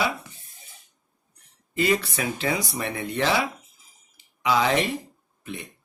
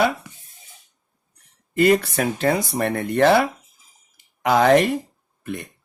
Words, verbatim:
एक सेंटेंस मैंने लिया आई प्ले।